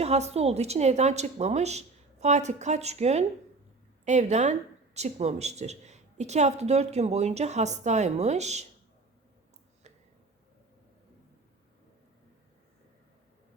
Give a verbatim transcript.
Hasta olduğu için evden çıkmamış. Fatih kaç gün evden çıkmamıştır? iki hafta dört gün boyunca hastaymış.